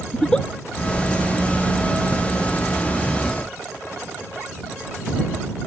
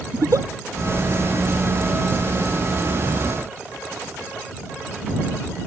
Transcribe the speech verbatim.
(no speech)